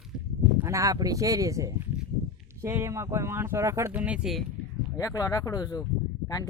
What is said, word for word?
અને આ આપણી શેરી છે. શેરીમાં કોઈ માણસો રખડતું નથી, એકલો રખડું છું કારણ કે